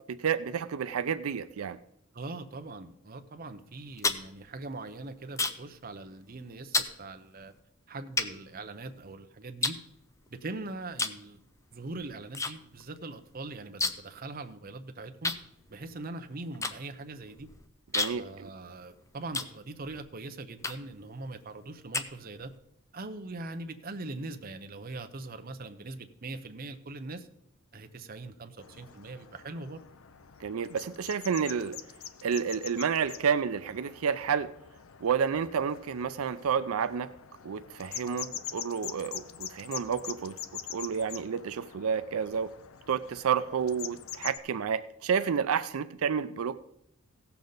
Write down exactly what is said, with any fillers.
بت بتحكُم الحاجات ديّة يعني. آه طبعًا، آه طبعًا في يعني حاجة معيّنة كده بتخُش على الDNS بتاع ال حَجْب الإعلانات أو الحاجات دي، بتمنع ال ظهور الإعلانات دي بالذات للأطفال، يعني باد بادخّلها على الموبايلات بتاعتهم بحيث إن أنا أحميهم من أي حاجة زي دي. جميل، جميل. فطبعًا بتبقى دي طريقة كويسة جدًا إن هم ما يتعرّضوش لموقف زي ده، أو يعني بتقلل النسبة، يعني لو هي هتظهر مثلًا بنسبة مية في المية لكل الناس، أهي تسعين، خمسة وتسعين في المية بيبقى حلو برضه. جميل، بس أنت شايف إن ال ال ال المنع الكامل للحاجات ديّة هي الحل، والّا إن أنت ممكن مثلًا تقعد مع ابنك وتفهّمه وتقول له آآ وتفهّمه الموقف وت وتقول له يعني اللي أنت شُفته ده كذا، وتقعد تصارحه وتحكّي معاه، شايف إن الأحسن إن أنت تعمل بلوك